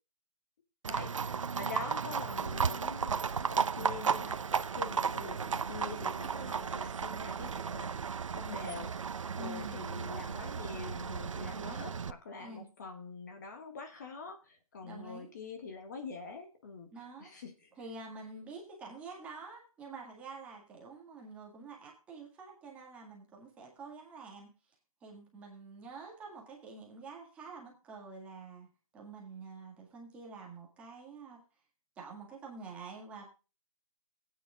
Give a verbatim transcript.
Một phần nào đó quá khó, còn Đồng người ý. kia thì lại quá dễ. Ừm. Đó, thì, à, mình biết cái cảm giác đó, nhưng mà thật ra là, kiểu, mình người cũng là active á, cho nên là mình cũng sẽ cố gắng làm. Thì mình nhớ có một cái kỷ niệm gá khá là mắc cười là tụi mình, ờ, được phân chia làm một cái, a chọn một cái công nghệ và